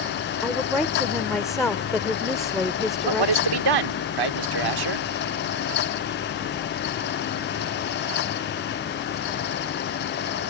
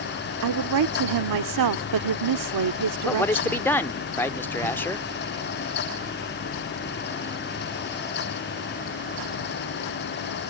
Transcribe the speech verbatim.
I would write to him myself, but have mislaid his direction. Well, what is to be done? Cried Mister Asher.